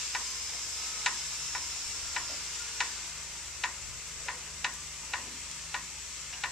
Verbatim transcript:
(no speech)